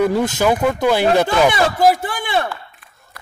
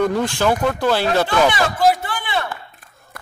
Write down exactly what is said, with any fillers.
No chão cortou ainda, cortou tropa. Não, cortou não.